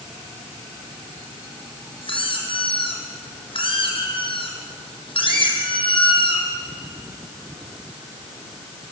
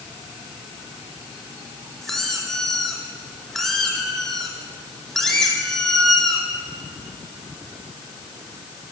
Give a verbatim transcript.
(no speech)